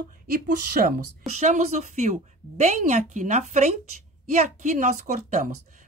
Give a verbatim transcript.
e puxamos. Puxamos o fio bem aqui na frente e aqui nós cortamos.